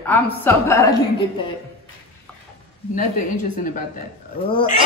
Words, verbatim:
I'm so glad I didn't get that. Nothing interesting about that. Uh,